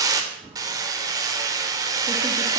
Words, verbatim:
Itu juga